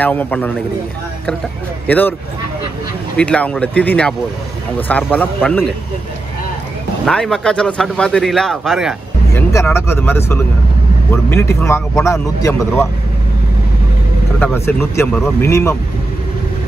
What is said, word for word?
ஞாபகமாக பண்ண நினைக்கிறீங்க கரெக்டாக? ஏதோ ஒரு வீட்டில் அவங்களோட திதி ஞாபகம் வரும், அவங்க சார்பாலாம் பண்ணுங்க. நாய் மக்காச்சோளம் சாப்பிட்டு பார்த்துக்கிறீங்களா? பாருங்க எங்கே நடக்கும் அது மாதிரி சொல்லுங்க. ஒரு மினி டிஃபன் வாங்க போனால் நூற்றி ஐம்பது ரூபா கரெக்டாக. சரி நூற்றி ஐம்பது ரூபா மினிமம்.